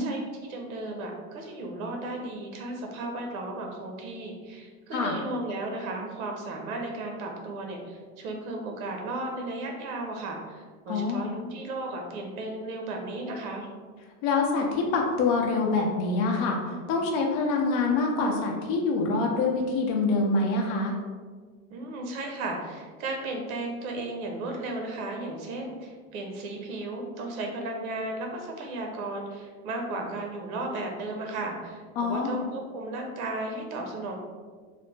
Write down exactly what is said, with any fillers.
ใช้วิธีเดิมๆอะก็จะอยู่รอดได้ดีถ้าสภาพแวดล้อมอะคงที่คือโดยรค่ะวมแล้วนะคะความสามารถในการปรับตัวเนี่ยช่วยเพิ่มโอกาสรอดในระยะยาวอะค่ะโดอ๋อยเฉพาะยุคที่โลกอะเปลี่ยนแปลงเร็วแบบนี้นะคะ แล้วสัตว์ที่ปรับตัวเร็วแบบนี้อะค่ะต้องใช้พลังงานมากกว่าสัตว์ที่อยู่รอดด้วยวิธีเดิมๆไหมอะคะอืมใช่ค่ะการเปลี่ยนแปลงตัวเองอย่างรวดเร็วนะคะอย่างเช่นเปลี่ยนสีผิวต้องใช้พลังงานแล้วก็ทรัพยากรมากกว่าการอยู่รอดแบบเดิมอะค่ะเพอ๋อราะว่าต้องควบคุมร่างกายให้ตอบสนอง